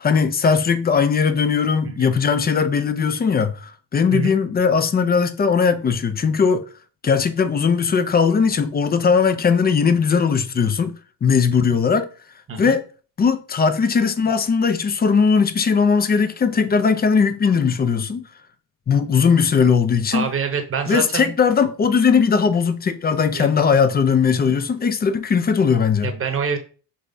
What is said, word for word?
Hani sen sürekli aynı yere dönüyorum, yapacağım şeyler belli diyorsun ya. Benim Hı hı. dediğim de aslında birazcık daha ona yaklaşıyor. Çünkü o gerçekten uzun bir süre kaldığın için orada tamamen kendine yeni bir düzen oluşturuyorsun mecburi olarak. Hı hı. Ve bu tatil içerisinde aslında hiçbir sorumluluğun, hiçbir şeyin olmaması gerekirken tekrardan kendine yük bindirmiş oluyorsun. Bu uzun bir süreli olduğu için. Abi evet, ben Ve zaten tekrardan o düzeni bir daha bozup tekrardan kendi hayatına dönmeye çalışıyorsun. Ekstra bir külfet oluyor bence. ya ben o ev